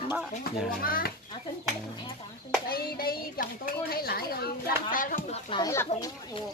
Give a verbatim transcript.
Dạ. Đây đây chồng tôi thấy lại rồi lăn xe không được lại là cũng buồn.